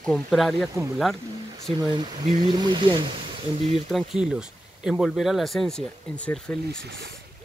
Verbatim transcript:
comprar y acumular, sino en vivir muy bien, en vivir tranquilos, en volver a la esencia, en ser felices.